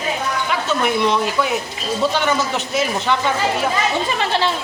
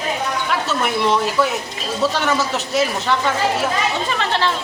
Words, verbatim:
Kanto mo imong ikoy, butan ra magtostel mo sakar ko iya. Unsa man kanang